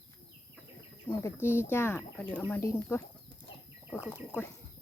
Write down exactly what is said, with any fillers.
มันก็จี้จ้าก็เดี๋ยวเอามาดินก่อนก่อนก่อน